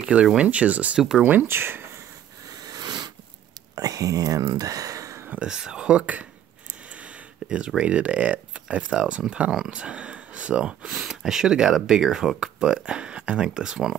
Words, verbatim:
particular winch is a super winch, and this hook is rated at five thousand pounds. So I should have got a bigger hook, but I think this one